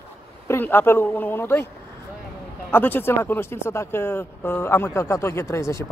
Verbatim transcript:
Prin apelul unu unu doi, aduceți-mi la cunoștință dacă uh, am încălcat O G treizeci și patru.